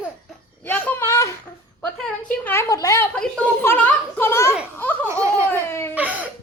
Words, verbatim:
อย่าเข้ามาประเทศมันชิบหายหมดแล้วพระอิตูขอร้องขอร้องโอ้โห